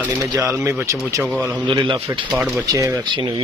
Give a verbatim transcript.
हाल ही में जाल में बच्चों बच्चों को अल्हम्दुलिल्लाह फिट फाट बच्चे हैं, वैक्सीन हुई।